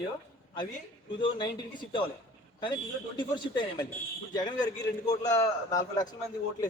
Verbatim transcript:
అవి two thousand nineteen కి shift అవ్వాలి, కానీ two thousand twenty four shift అయినాయి. మళ్ళీ ఇప్పుడు జగన్ గారికి రెండు కోట్ల నలభై లక్షల మంది ఓట్లు